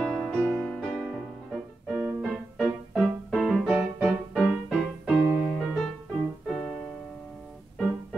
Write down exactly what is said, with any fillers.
(no speech)